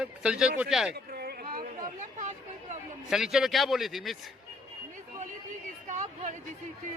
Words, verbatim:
सनीचर को क्या है प्रॉब्लम था? आज कोई प्रॉब्लम नहीं। सनीचर को क्या बोली थी मिस? मिस बोली थी जिसका आप